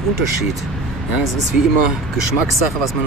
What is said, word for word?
Unterschied. Ja, es ist wie immer Geschmackssache, was man